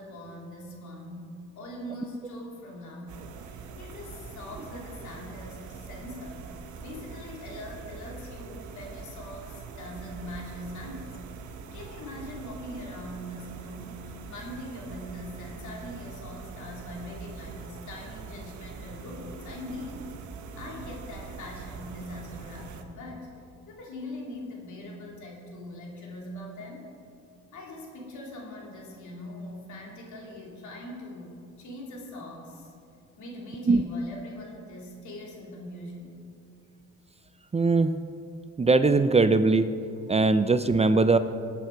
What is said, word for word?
upon this one, almost choke from laughter. It just serves as a sentence sensor. Basically, it alert, alerts you when your socks doesn't match your sandals. Can you imagine walking around this room, minding your business, and suddenly your sock starts vibrating like this tiny judgmental robot? I mean, I get that passion disaster rapper, but do we really need the wearable tech to lecture us about them? I just picture someone just, you know, frantically trying to change the socks mid-meeting while everyone just stares in confusion. Hmm, that is incredibly. And just remember the